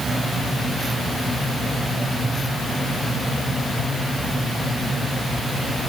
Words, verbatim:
(no speech)